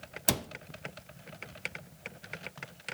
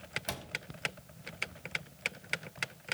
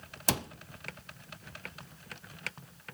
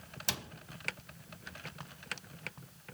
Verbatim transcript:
(no speech)